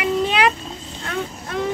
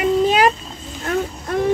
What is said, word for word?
Niat ang ang